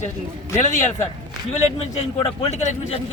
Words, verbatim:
నిలదీయాలి sir. Civil administration కూడా political administration